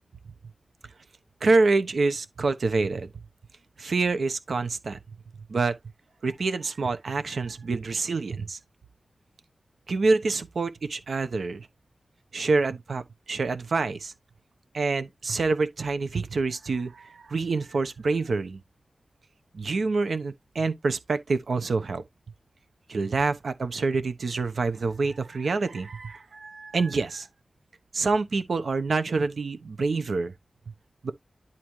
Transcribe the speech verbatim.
Courage is cultivated, fear is constant, but repeated small actions build resilience. Communities support each other, share, adv- share advice, and celebrate tiny victories to reinforce bravery. Humor and, and perspective also help. You laugh at absurdity to survive the weight of reality. And yes, some people are naturally braver,